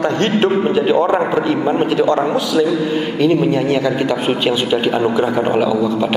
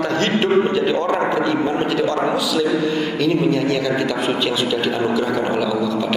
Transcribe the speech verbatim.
kita hidup menjadi orang beriman, menjadi orang muslim, ini menyanyiakan kitab suci yang sudah dianugerahkan oleh Allah kepada